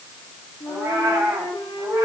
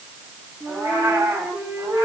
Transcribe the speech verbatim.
(no speech)